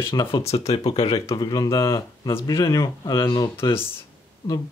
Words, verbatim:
Jeszcze na fotce tutaj pokażę, jak to wygląda na zbliżeniu, ale no to jest no